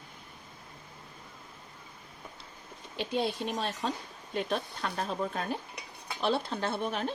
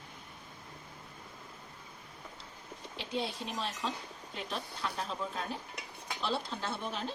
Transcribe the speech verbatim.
এতিয়া এইখিনি মই এখন প্লেটত ঠাণ্ডা হ'বৰ কাৰণে অলপ ঠাণ্ডা হ'বৰ কাৰণে